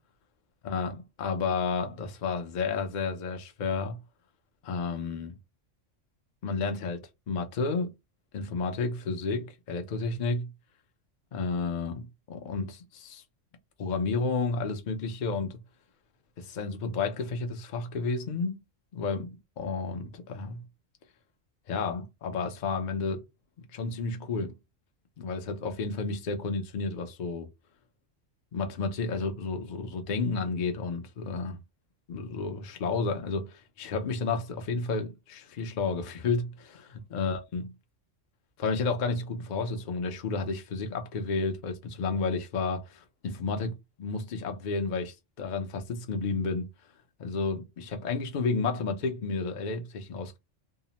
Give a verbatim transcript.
Äh, aber das war sehr, sehr, sehr schwer. Ähm, Man lernt halt Mathe, Informatik, Physik, Elektrotechnik äh, und s- Programmierung, alles Mögliche. Und es ist ein super breit gefächertes Fach gewesen. Weil, und äh, ja, aber es war am Ende schon ziemlich cool, weil es hat auf jeden Fall mich sehr konditioniert, was so Mathematik, also so, so, so Denken angeht und äh, so schlau sein. Also ich habe mich danach auf jeden Fall viel schlauer gefühlt. Ähm, Vor allem, ich hatte auch gar nicht die guten Voraussetzungen. In der Schule hatte ich Physik abgewählt, weil es mir zu langweilig war. Informatik musste ich abwählen, weil ich daran fast sitzen geblieben bin. Also ich habe eigentlich nur wegen Mathematik mir Elektrotechnik